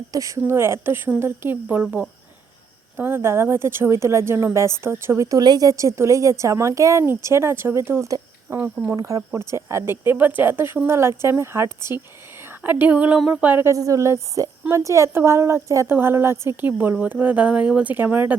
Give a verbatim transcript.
এত সুন্দর এত সুন্দর কি বলবো। তোমাদের দাদাভাই তো ছবি তোলার জন্য ব্যস্ত, ছবি তুলেই যাচ্ছে তুলেই যাচ্ছে আমাকে আর নিচ্ছে না ছবি তুলতে। আমার খুব মন খারাপ করছে। আর দেখতেই পাচ্ছ এত সুন্দর লাগছে, আমি হাঁটছি আর ঢেউগুলো আমার পায়ের কাছে চলে আসছে। আমার যে এত ভালো লাগছে এত ভালো লাগছে কি বলবো। তোমাদের দাদাভাইকে বলছি ক্যামেরাটা